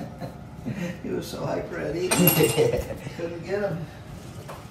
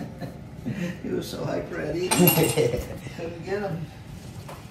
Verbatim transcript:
He was so hyper at eating. Couldn't get him.